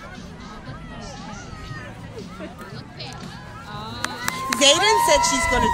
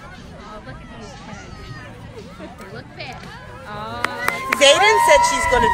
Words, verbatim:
Look there. Oh. Zayden said she's going to